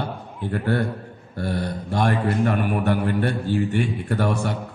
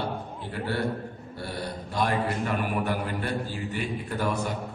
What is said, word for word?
ඒකට දායක වෙන්න අනුමෝදන් වෙන්න ජීවිතේ එක දවසක්